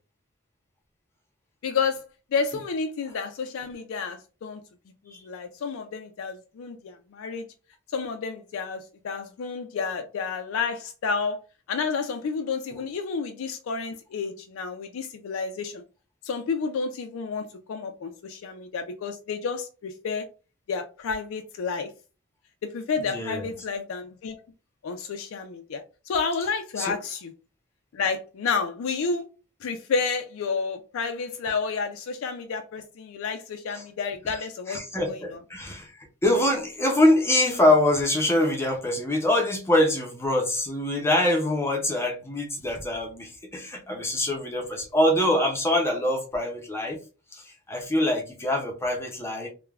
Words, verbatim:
because there's so many things that social media has done to people's life. Some of them it has ruined their marriage, some of them it has it has ruined their their lifestyle. And that's why some people don't even even with this current age now, with this civilization, some people don't even want to come up on social media because they just prefer their private life. They prefer their private Yes. life than being on social media. So I would like to So ask you, like now, will you prefer your private life, or you're the social media person, you like social media regardless of what is going on? even even if I was a social media person, with all these points you've brought, would I even want to admit that I'm a, I'm a social media person? Although I'm someone that loves private life, I feel like if you have a private life,